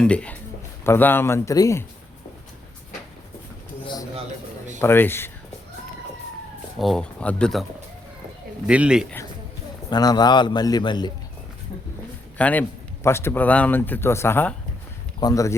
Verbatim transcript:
అండి ప్రధానమంత్రి ప్రవేశ్. ఓ అద్భుతం. ఢిల్లీ మనం రావాలి మళ్ళీ మళ్ళీ, కానీ ఫస్ట్ ప్రధానమంత్రితో సహా కొందరు